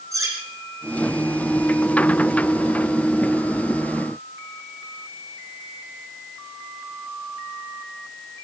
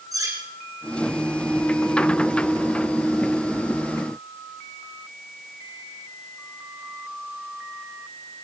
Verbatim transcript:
(no speech)